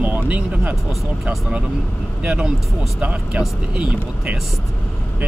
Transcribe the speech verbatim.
De här två strålkastarna, de, det är de två starkaste i vårt test. Det